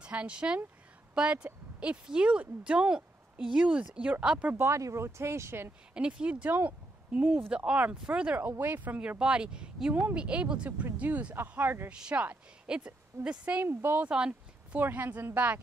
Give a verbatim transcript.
tension. But if you don't use your upper body rotation, and if you don't move the arm further away from your body, you won't be able to produce a harder shot. It's the same both on forehands and back.